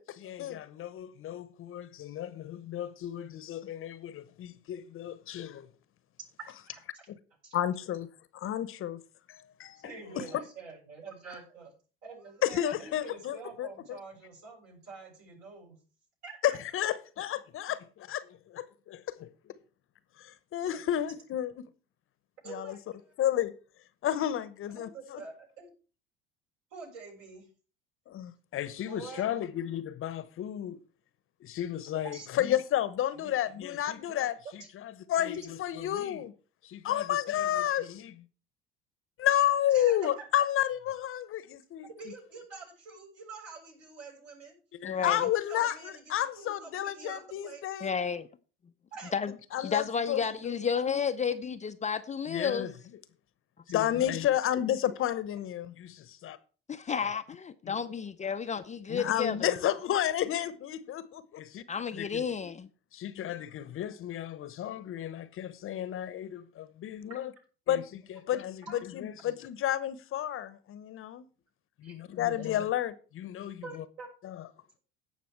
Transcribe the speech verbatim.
She ain't got no no cords and nothing hooked up to her, just up in there with her feet kicked up, chilling. Untruth. Untruth. Ain't really sad, man. That's jacked up. And the thing is, you get a cell phone charger or something tied to your nose. Y'all are so silly. Oh my goodness. Poor J B. Hey, she was Boy. trying to get me to buy food. She was like, for yourself. Don't do that. Do yeah, not do tried, that. She tried to for, say it was for, for you. Me. She tried oh my to say gosh. It was for me. No, I'm not even hungry. You, you know the truth. You know how we do as women. Right. I would not. I'm so diligent these days. Right. That's, that's why you got to use your head, J B. Just buy two meals. Yes. Danisha, I'm disappointed in you. You should stop. Don't be, girl. We're going to eat good I'm together. I'm disappointed in you. She, I'm going to get in. She tried to convince me I was hungry, and I kept saying I ate a, a big lunch. But she kept but but you me. but you're driving far, and you know you, know you got to be alert. You know you want to stop.